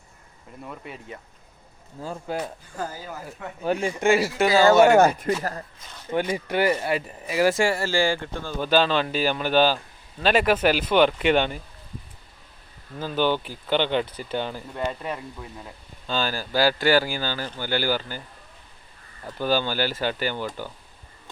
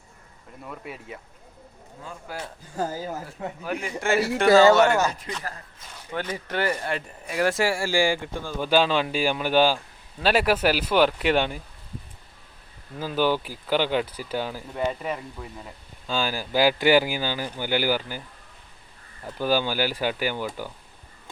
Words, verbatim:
ഒരു നൂറ് രൂപ അടിക്കാം. നൂറ് രൂപ ഒരു ലിറ്റർ കിട്ടുന്ന ഒരു ലിറ്റർ ഏകദേശം അല്ലേ കിട്ടുന്നത്. ഇതാണ് വണ്ടി. നമ്മളിതാ ഇന്നലെയൊക്കെ സെൽഫ് വർക്ക് ചെയ്താണ്, ഇന്നെന്തോ കിക്കറൊക്കെ അടിച്ചിട്ടാണ്. ബാറ്ററി ഇറങ്ങിപ്പോയി ഇന്നലെ. ആ ബാറ്ററി ഇറങ്ങിയെന്നാണ് മുതലാളി പറഞ്ഞത്. അപ്പോൾ ഇതാ മുതലാളി സ്റ്റാർട്ട് ചെയ്യാൻ പോട്ടോ.